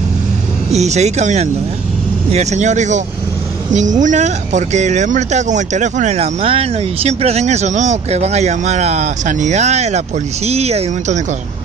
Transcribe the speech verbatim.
y seguí caminando, ¿eh? Y el señor dijo, ninguna, porque el hombre estaba con el teléfono en la mano y siempre hacen eso, ¿no? Que van a llamar a sanidad, a la policía y un montón de cosas.